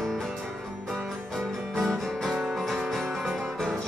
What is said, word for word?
(no speech)